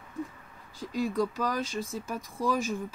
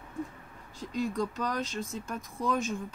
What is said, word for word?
chez Hugo Boss, je sais pas trop, je veux